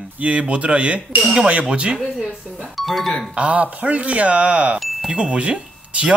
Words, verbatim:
얘 뭐더라 얘? 신겸아 얘 뭐지? 펄기야입니다. 아 펄기야. 이거 뭐지? 디아